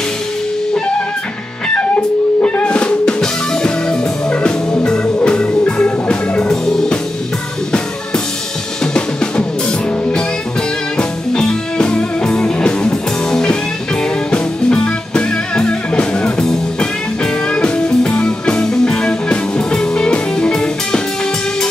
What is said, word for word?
(no speech)